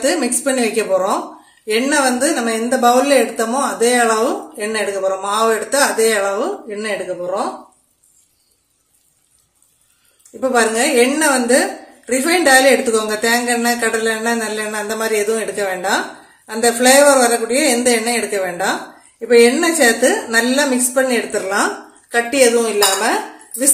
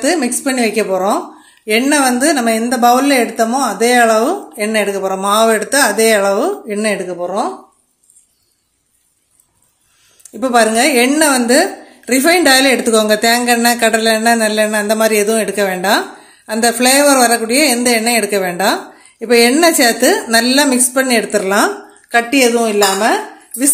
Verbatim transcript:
Mix பண்ணி வைக்க போறோம். எண்ணெய் வந்து நம்ம எந்த பவுல்ல எடுத்தோமோ அதே அளவு எண்ணெய் எடுக்க போறோம். மாவு எடுத்து அதே அளவு எண்ணெய் எடுக்க போறோம். இப்ப பாருங்க, எண்ணெய் வந்து ரிஃபைண்ட் ஆயில் எடுத்துக்கோங்க. தேங்காய் எண்ணெய், கடலை எண்ணெய், நல்லெண்ணெய் அந்த மாதிரி எதுவும் எடுக்க வேண்டாம். அந்த ஃபிளேவர் வரக்கூடிய எந்த எண்ணெய் எடுக்க வேண்டாம். இப்ப எண்ணெய் சேர்த்து நல்லா மிக்ஸ் பண்ணி எடுத்துடலாம், கட்டி எதுவும் இல்லாம.